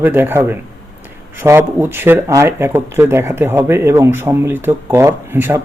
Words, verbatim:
দেখাবেন। সব উৎসের আয় একত্রে দেখাতে হবে এবং সম্মিলিত কর হিসাব